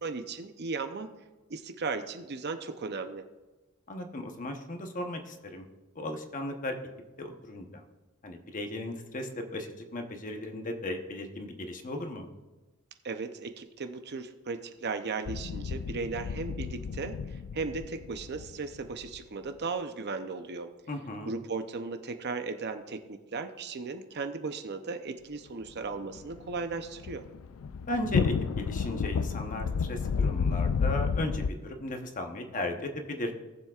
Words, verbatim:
Kontrol için iyi ama istikrar için düzen çok önemli. Anladım. O zaman şunu da sormak isterim. Bu alışkanlıklar ekipte oturunca, hani bireylerin stresle başa çıkma becerilerinde de belirgin bir gelişme olur mu? Evet, ekipte bu tür pratikler yerleşince bireyler hem birlikte hem de tek başına stresle başa çıkmada daha özgüvenli oluyor. Hı hı. Grup ortamında tekrar eden teknikler kişinin kendi başına da etkili sonuçlar almasını kolaylaştırıyor. Bence ekip gelişince insanlar stres durumlarda önce bir durup nefes almayı tercih edebilir.